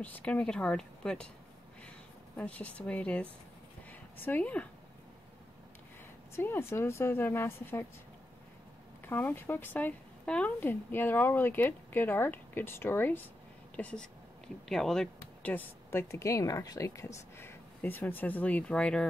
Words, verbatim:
which is going to make it hard, but that's just the way it is. So yeah. So yeah, so those are the Mass Effect comic books I found, and yeah, they're all really good. Good art, good stories. Just as, yeah, well, they're just like the game, actually, because this one says lead writer